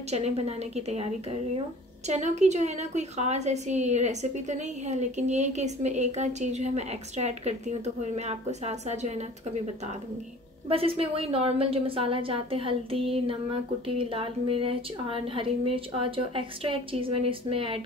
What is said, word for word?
चने बनाने की तैयारी कर रही हूँ। चनों की जो है ना कोई ख़ास ऐसी रेसिपी तो नहीं है, लेकिन ये है कि इसमें एक आध चीज़ जो है मैं एक्स्ट्रा ऐड करती हूँ, तो फिर मैं आपको साथ साथ जो है ना तो कभी बता दूँगी। बस इसमें वही नॉर्मल जो मसाला जाते हैं, हल्दी, नमक, कुटी हुई लाल मिर्च और हरी मिर्च, और जो एक्स्ट्रा एक चीज़ मैंने इसमें ऐड